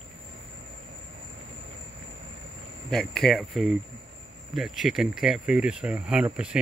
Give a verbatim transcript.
That cat food, that chicken cat food is a hundred percent